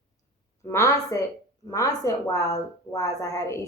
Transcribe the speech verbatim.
mindset mindset wise wise I had an